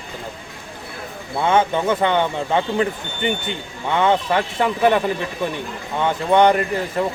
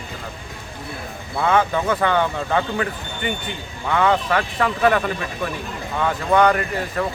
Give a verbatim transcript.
మా దొంగ డాక్యుమెంట్ సృష్టించి మా సాక్షి సంతకాలు అతను పెట్టుకొని ఆ శివారెడ్డి శివ